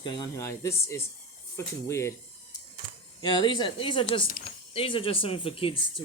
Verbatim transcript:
going on here? This is freaking weird. Yeah, these are these are just these are just something for kids to